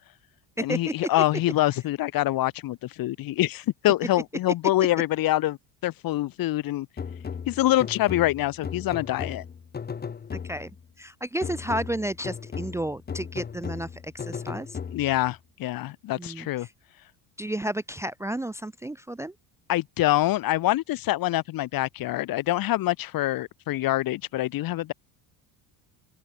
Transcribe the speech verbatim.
And he he oh, he loves food, I gotta watch him with the food. He he'll he'll he'll bully everybody out of their foo food, and he's a little chubby right now, so he's on a diet. Okay. I guess it's hard when they're just indoor to get them enough exercise. Yeah, yeah, that's Mm. true. Do you have a cat run or something for them? I don't. I wanted to set one up in my backyard. I don't have much for for yardage, but I do have a